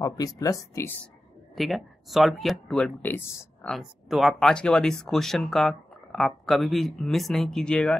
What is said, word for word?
और बीस प्लस तीस, ठीक है। सॉल्व किया ट्वेल्व डेज आंसर। तो आप आज के बाद इस क्वेश्चन का आप कभी भी मिस नहीं कीजिएगा,